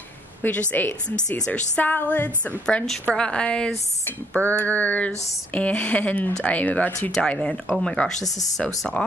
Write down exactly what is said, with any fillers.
We just ate some Caesar salad, some French fries, some burgers, and I am about to dive in. Oh my gosh, this is so soft.